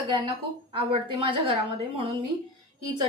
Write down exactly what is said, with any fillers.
सगळ्यांना खूप आवडते माझ्या घरामध्ये, म्हणून मी ही